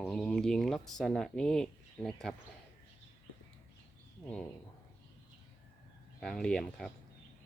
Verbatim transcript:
มุมยิงลักษณะนี้นะครับกลางเหลี่ยมครับ